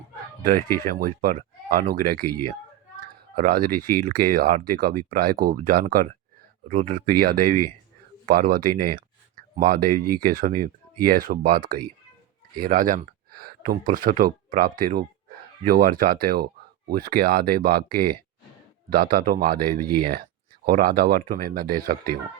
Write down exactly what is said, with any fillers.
दृष्टि से मुझ पर अनुग्रह कीजिए। राजऋषिल के हार्दिक अभिप्राय को जानकर रुद्रप्रिया देवी पार्वती ने महादेव जी के समीप यह सब बात कही। हे राजन, तुम पुरुषत्व प्राप्ति रूप जो वर चाहते हो उसके आधे भाग के दाता तो महादेव जी हैं और आधा वर तुम्हें मैं दे सकती हूँ।